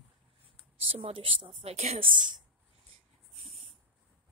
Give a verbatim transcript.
some other stuff, I guess.